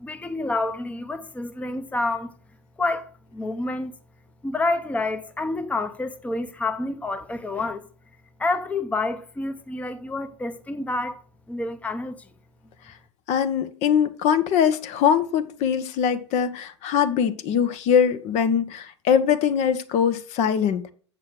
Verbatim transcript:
beating loudly with sizzling sounds, quick movements, bright lights, and the countless stories happening all at once. Every bite feels like you are tasting that living energy. And in contrast, home food feels like the heartbeat you hear when everything else goes silent.